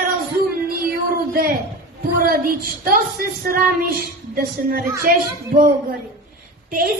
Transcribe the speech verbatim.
Разумни юроде, поради що се срамиш да се наречеш българин? Тези